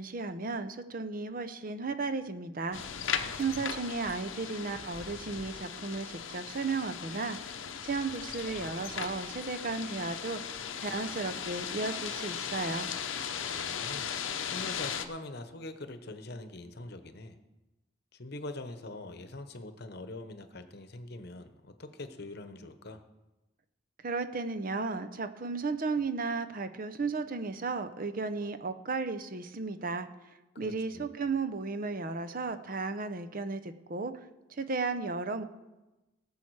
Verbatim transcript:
시하면 소통이 훨씬 활발해집니다. 행사 중에 아이들이나 어르신이 작품을 직접 설명하거나 체험 부스를 열어서 세대 간 대화도 자연스럽게 이어질 수 있어요. 참여자 소감이나 소개글을 전시하는 게 인상적이네. 준비 과정에서 예상치 못한 어려움이나 갈등이 생기면 어떻게 조율하면 좋을까? 그럴 때는요, 작품 선정이나 발표 순서 등에서 의견이 엇갈릴 수 있습니다. 미리 그렇지. 소규모 모임을 열어서 다양한 의견을 듣고 최대한 여러